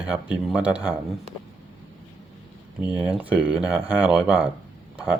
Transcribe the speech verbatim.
นะครับพิมพ์มาตรฐานมีหนังสือนะครับห้าร้อยบาทพระ